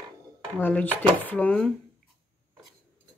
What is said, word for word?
Toalha de teflon.